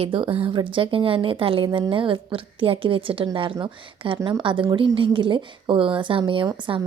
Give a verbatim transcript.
ചെയ്തു. ഫ്രിഡ്ജൊക്കെ ഞാൻ തലേന്ന് തന്നെ വൃത്തിയാക്കി വെച്ചിട്ടുണ്ടായിരുന്നു. കാരണം അതും കൂടി ഉണ്ടെങ്കിൽ സമയം സമയം